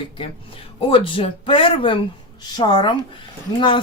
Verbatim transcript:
Отже, первим шаром в нас